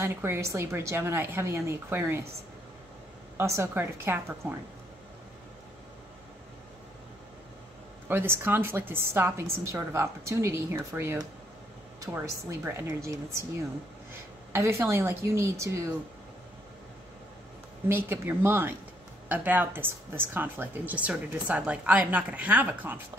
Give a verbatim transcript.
Aquarius, Libra, Gemini, heavy on the Aquarius. Also a card of Capricorn. Or this conflict is stopping some sort of opportunity here for you. Taurus, Libra energy, that's you. I have a feeling like you need to make up your mind about this, this conflict and just sort of decide, like, I am not going to have a conflict.